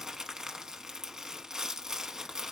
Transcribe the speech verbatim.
(no speech)